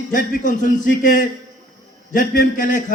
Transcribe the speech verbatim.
ZP constituency के ZPM के लिए